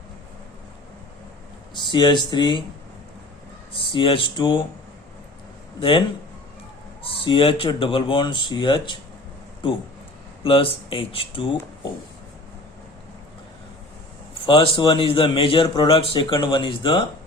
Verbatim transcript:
C H three, C H two, then C H double bond C H two plus H two O. First one is the major product, second one is the